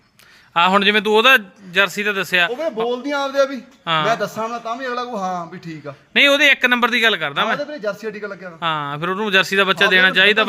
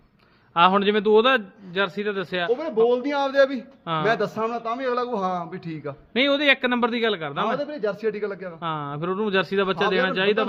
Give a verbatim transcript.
ਆ ਹੁਣ ਜਿਵੇਂ ਤੂੰ ਉਹਦਾ ਜਰਸੀ ਤੇ ਦੱਸਿਆ ਉਹ ਬੋਲਦੀਆਂ ਆਪਦੇ ਆ ਵੀ ਮੈਂ ਦੱਸਾਂ ਨਾ ਤਾਂ ਵੀ ਅਗਲਾ ਕੋ ਹਾਂ ਵੀ ਠੀਕ ਆ ਨਹੀਂ ਉਹਦੇ ਇੱਕ ਨੰਬਰ ਦੀ ਗੱਲ ਕਰਦਾ ਮੈਂ ਜਰਸੀ ਟੀਕਾ ਲੱਗਿਆ ਹਾਂ ਫਿਰ ਉਹਨੂੰ ਜਰਸੀ ਦਾ ਬੱਚਾ ਦੇਣਾ ਚਾਹੀਦਾ